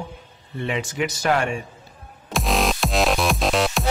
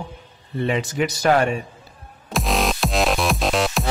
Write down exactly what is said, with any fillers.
Let's get started.